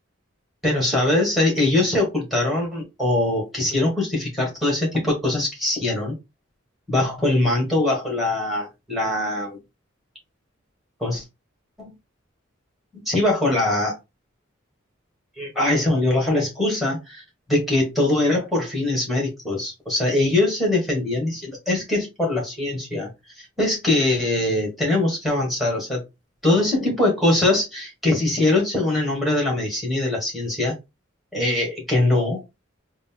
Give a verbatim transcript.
Pero, ¿sabes? E- Ellos se ocultaron o quisieron justificar todo ese tipo de cosas que hicieron bajo el manto, bajo la, la, ¿cómo se- sí, bajo la, ay, se me olvidó, bajo la excusa de que todo era por fines médicos. O sea, ellos se defendían diciendo, es que es por la ciencia, es que tenemos que avanzar. O sea, todo ese tipo de cosas que se hicieron según el nombre de la medicina y de la ciencia, eh, que no.